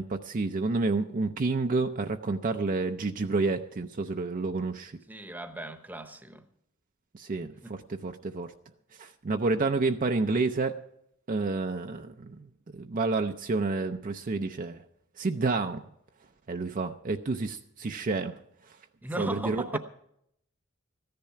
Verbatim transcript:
impazzì. Secondo me un, un king a raccontarle è Gigi Proietti, non so se lo, lo conosci. Sì, vabbè, è un classico. Sì, forte, forte, forte. Napoletano che impara inglese, eh, va alla lezione, il professore dice sit down, e lui fa, e tu si, si scemo. Stavo per dire, No!